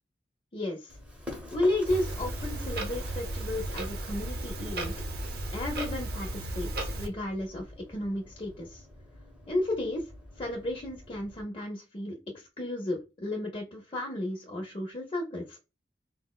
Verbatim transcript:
Yes, villages often celebrate festivals as a community event. Everyone participates, regardless of economic status. In cities, celebrations can sometimes feel exclusive, limited to families or social circles.